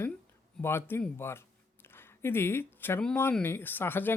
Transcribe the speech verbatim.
Bathing bar. ఇది చర్మాన్ని సహజంగా